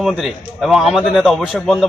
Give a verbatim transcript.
মুখ্যমন্ত্রী এবং আমাদের নেতা অভিষেক বন্দ্যোপাধ্যায়